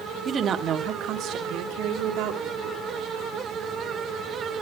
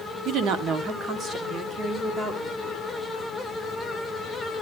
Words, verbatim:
You do not know how constantly I carry you about.